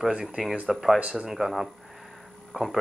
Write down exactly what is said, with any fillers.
Depressing thing is the price hasn't gone up compared